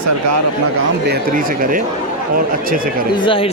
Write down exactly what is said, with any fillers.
सरकार अपना काम बेहतरी से करे और अच्छे से करे। जाहिर